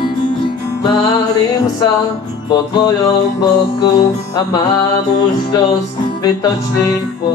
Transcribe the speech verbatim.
Málim sa po tvojom boku a mám už dosť zbytočných